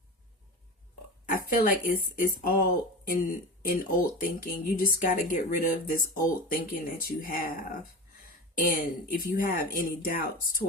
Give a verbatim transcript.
I feel like it's it's all in in old thinking. You just got to get rid of this old thinking that you have. And if you have any doubts towards